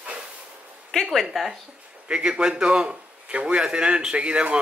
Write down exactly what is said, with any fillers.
¿Qué cuentas? ¿Qué, qué cuento? Que voy a cenar enseguida.